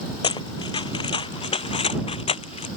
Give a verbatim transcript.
(no speech)